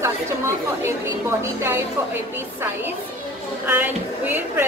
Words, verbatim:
customer for every body type, for every size, and we're